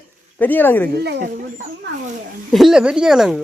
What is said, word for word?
பெரிய கிழங்கு இருக்கு இல்ல பெரிய கிழங்கு